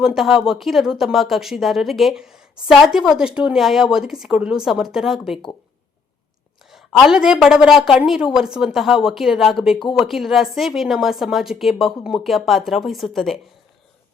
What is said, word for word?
ವಕೀಲರು ತಮ್ಮ ಕಕ್ಷಿದಾರರಿಗೆ ಸಾಧ್ಯವಾದಷ್ಟು ನ್ಯಾಯ ಒದಗಿಸಿಕೊಡಲು ಸಮರ್ಥರಾಗಬೇಕು. ಅಲ್ಲದೆ ಬಡವರ ಕಣ್ಣೀರು ಒರೆಸುವಂತಹ ವಕೀಲರಾಗಬೇಕು. ವಕೀಲರ ಸೇವೆ ನಮ್ಮ ಸಮಾಜಕ್ಕೆ ಬಹುಮುಖ್ಯ ಪಾತ್ರ ವಹಿಸುತ್ತದೆ.